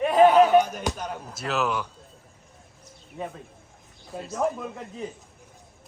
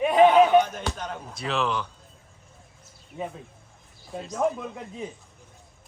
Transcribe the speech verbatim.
જો લે ભાઈ કરજો બોલ કરજે